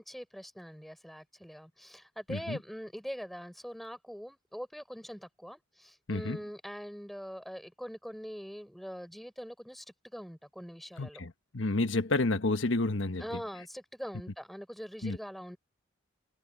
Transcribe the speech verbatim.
మంచి ప్రశ్న అండి అసల యాక్చువల్‌గా. అయితే హుహు. హ్మ్, ఇదే గదా! సో, నాకు ఓపిక కొంచెం తక్కువ. హుహు. హ్మ్, అండ్ ఆహ్, కొన్ని కొన్ని ఆహ్, జీవితంలో కొంచెం స్ట్రిక్ట్‌గా ఉంటా కొన్ని విషయాలలో. ఓకే. హ్మ్. మీరు చెప్పారిందాక ఓసీడీ గూడా ఉందని ఆ! జెప్పి. స్ట్రిక్ట్‌గా హుహు. ఉంటా. అంటే కొంచెం హ్మ్. రిజిడ్‌గా అలా ఉంటా.